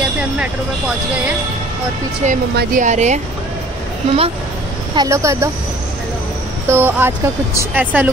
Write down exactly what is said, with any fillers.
अभी हम मेट्रो में पहुंच गए हैं और पीछे मम्मा जी आ रहे हैं। मम्मा हेलो कर दो। हेलो। तो आज का कुछ ऐसा लुक